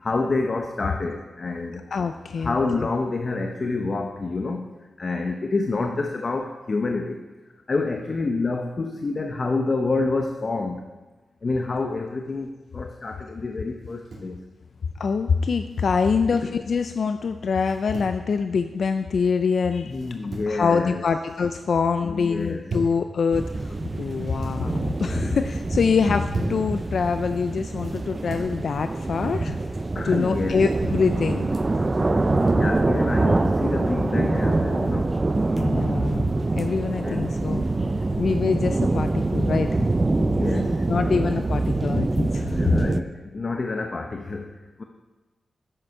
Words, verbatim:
how they got started and Okay, how okay. long they have actually walked, you know. And it is not just about humanity. I would actually love to see that how the world was formed. I mean, how everything got started in the very first place. Okay, kind of you just want to travel until Big Bang Theory and how the Yes, particles formed yes, into Earth. Wow. So you have to travel, you just wanted to travel that far to know yes. everything. Yeah, even I want to see the Big Bang as well, you know. Everyone, I think so. We were just a particle, right? Yes, Not even a particle, I think so. right. Not even a particle.